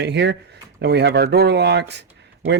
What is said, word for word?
right here. Then we have our door locks,